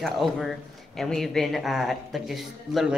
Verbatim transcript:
got over, and we've been uh, like just literally